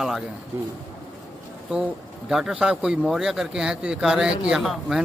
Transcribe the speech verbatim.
आ गए। तो डॉक्टर साहब कोई मौर्य करके हैं, तो ये कह रहे हैं कि यहाँ